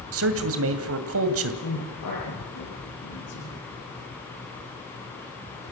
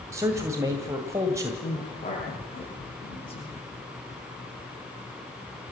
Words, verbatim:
Search was made for cold chicken.